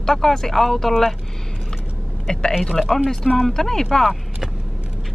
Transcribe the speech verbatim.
takaisin autolle, että ei tule onnistumaan, mutta niin vaan.